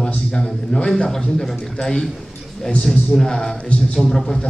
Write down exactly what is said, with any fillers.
Básicamente, el noventa por ciento de lo que está ahí es, es una, es, son propuestas